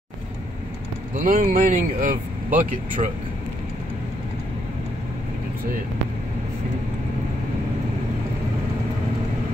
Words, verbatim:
The new meaning of bucket truck. You can see it.